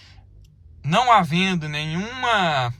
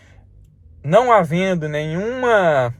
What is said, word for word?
não havendo nenhuma